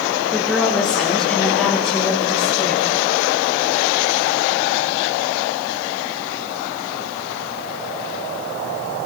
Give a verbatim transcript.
The girl listened in an attitude of despair.